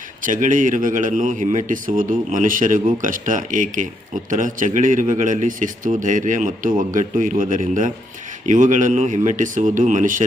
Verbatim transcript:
ಚಗಳಿ ಇರುವೆಗಳನ್ನು ಹಿಮ್ಮೆಟ್ಟಿಸುವುದು ಮನುಷ್ಯರಿಗೂ ಕಷ್ಟ ಏಕೆ? ಉತ್ತರ: ಚಗಳಿ ಇರುವೆಗಳಲ್ಲಿ ಶಿಸ್ತು, ಧೈರ್ಯ ಮತ್ತು ಒಗ್ಗಟ್ಟು ಇರುವುದರಿಂದ ಇವುಗಳನ್ನು ಹಿಮ್ಮೆಟ್ಟಿಸುವುದು ಮನುಷ್ಯ